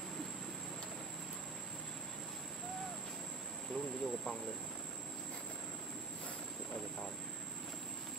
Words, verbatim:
luôn đi vô cái phòngเลยเอาไปทอด